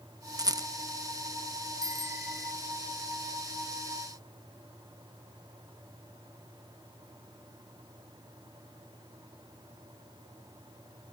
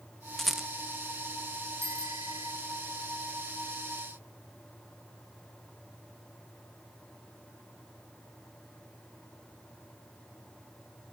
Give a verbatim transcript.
(no speech)